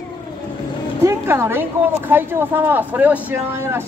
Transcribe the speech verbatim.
天下の連合の会長様はそれを知らないらしい。